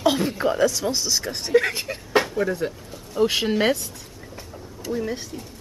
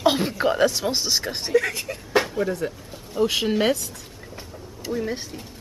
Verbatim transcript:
Oh my god, that smells disgusting. What is it? Ocean mist? We misty.